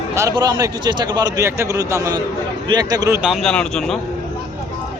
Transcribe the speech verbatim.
তারপরেও আমরা একটু চেষ্টা করবো আরো দুই একটা গরুর দাম দুই একটা গরুর দাম জানার জন্য।